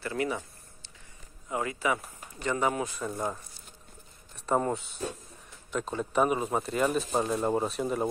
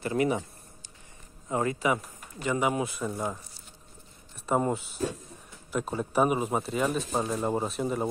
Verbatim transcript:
termina. Ahorita ya andamos en la... Estamos recolectando los materiales para la elaboración de la